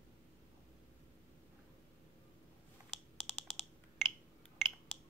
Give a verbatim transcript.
(no speech)